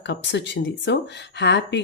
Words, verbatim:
Cups వచ్చింది. So happy